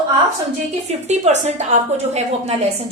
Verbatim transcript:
आप समझिए कि फिफ्टी परसेंट आपको जो है वो अपना लेसन